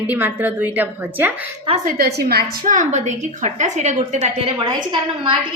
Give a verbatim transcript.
भेंडी मात्र दुईटा भजा ता सहित अच्छी माछ आंब देकी खट्टा से गोटे ताटिया बढ़ाई कारण माँ